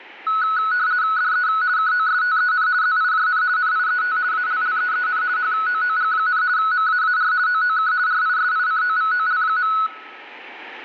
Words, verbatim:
(no speech)